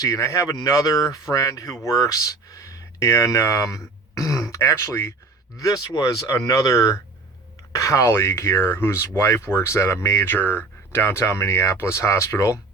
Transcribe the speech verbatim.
see, and I have another friend who works in, um, actually, this was another colleague here whose wife works at a major downtown Minneapolis hospital.